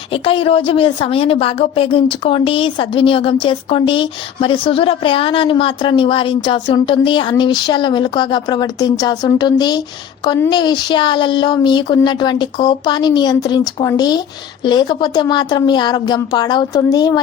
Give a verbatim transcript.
ఇక ఈరోజు మీరు సమయాన్ని బాగా ఉపయోగించుకోండి, సద్వినియోగం చేసుకోండి. మరి సుదూర ప్రయాణాన్ని మాత్రం నివారించాల్సి ఉంటుంది. అన్ని విషయాల్లో మెలకువగా ప్రవర్తించాల్సి ఉంటుంది. కొన్ని విషయాలలో మీకున్నటువంటి కోపాన్ని నియంత్రించుకోండి, లేకపోతే మాత్రం మీ ఆరోగ్యం పాడవుతుంది.